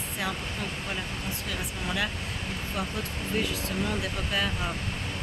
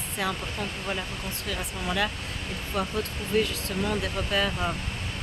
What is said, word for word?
c'est important de pouvoir les reconstruire à ce moment-là et de pouvoir retrouver justement des repères